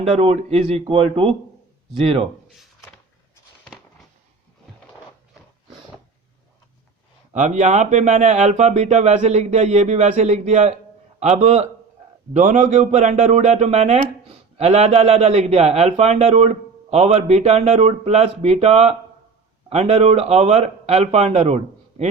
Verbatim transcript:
Under root is equal to zero. अब यहां पे मैंने अल्फा बीटा वैसे लिख दिया, ये भी वैसे लिख दिया। अब दोनों के ऊपर अंडर रूट है तो मैंने अलग अलग लिख दिया, alpha under root over beta under root plus beta under root over alpha under root.